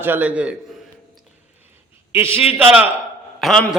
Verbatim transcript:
चले गए। इसी तरह हम